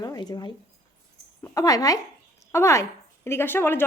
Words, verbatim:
এই যে ভাই ও ভাই ভাই ও ভাই এদিকে আসো বলে